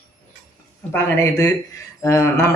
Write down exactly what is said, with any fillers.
അപ്പം അങ്ങനെ ഇത് നമ്മൾ